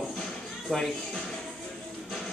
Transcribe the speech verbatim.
Bye.